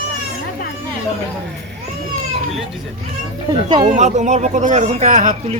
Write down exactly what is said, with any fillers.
তোমার পক্ষ থেকে হাত তুলি